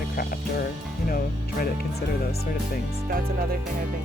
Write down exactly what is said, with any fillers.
craft or, you know, try to consider those sort of things. That's another thing I think